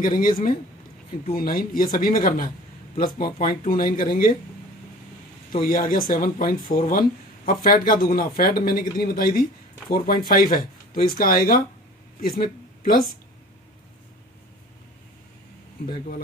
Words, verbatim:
करेंगे इसमें to nine, ये सभी में करना है, प्लस पॉइंट टू नाइन करेंगे तो ये आ गया सेवन पॉइंट फोर वन। अब फैट का दुगना, फैट मैंने कितनी बताई थी फोर पॉइंट फाइव है, तो इसका आएगा इसमें प्लस बैक वाला